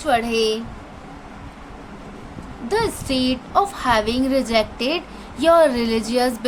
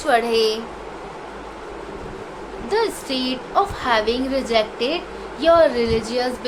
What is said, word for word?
Swadhe. The state of having rejected your religious